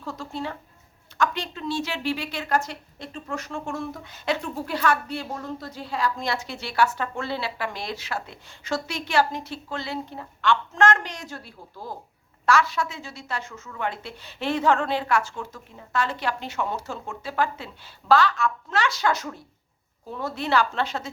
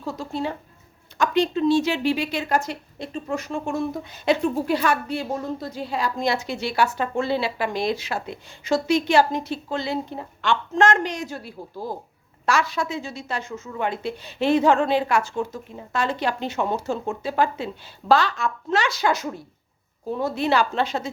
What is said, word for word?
হতো কিনা? আপনি একটু নিজের বিবেকের কাছে একটু প্রশ্ন করুন তো, একটু বুকে হাত দিয়ে বলুন তো যে হ্যাঁ আপনি আজকে যে কাজটা করলেন একটা মেয়ের সাথে, সত্যিই কি আপনি ঠিক করলেন কিনা? আপনার মেয়ে যদি হতো, তার সাথে যদি তার শ্বশুর বাড়িতে এই ধরনের কাজ করতো কিনা, তাহলে কি আপনি সমর্থন করতে পারতেন? বা আপনার শাশুড়ি কোনো দিন আপনার সাথে